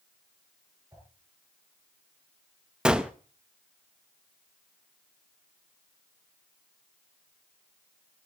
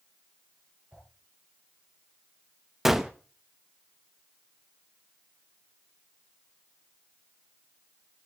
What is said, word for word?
(no speech)